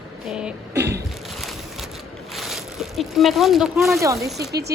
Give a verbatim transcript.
ਤੇ ਇੱਕ ਮੈਂ ਤੁਹਾਨੂੰ ਦਿਖਾਉਣਾ ਚਾਹੁੰਦੀ ਸੀ ਕਿ